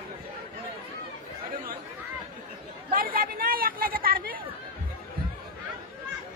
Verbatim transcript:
বাড়ি যাবি না, একলা যে তারবি।